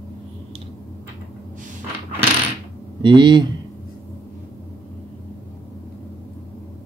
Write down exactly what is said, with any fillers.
E